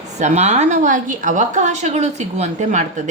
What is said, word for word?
ಸಮಾನವಾಗಿ ಅವಕಾಶಗಳು ಸಿಗುವಂತೆ ಮಾಡ್ತದೆ.